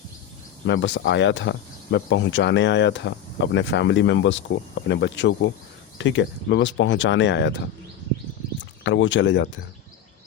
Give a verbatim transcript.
मैं बस आया था, मैं पहुंचाने आया था अपने फैमिली मेम्बर्स को, अपने बच्चों को, ठीक है, मैं बस पहुंचाने आया था और वो चले जाते हैं।